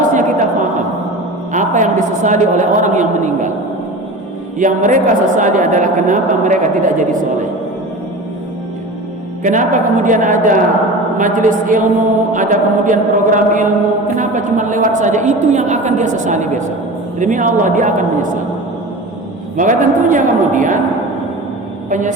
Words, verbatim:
Harusnya kita paham apa yang disesali oleh orang yang meninggal. Yang mereka sesali adalah kenapa mereka tidak jadi soleh. Kenapa kemudian ada majelis ilmu, ada kemudian program ilmu, kenapa cuma lewat saja? Itu yang akan dia sesali besok. Demi Allah dia akan menyesal. Maka tentunya kemudian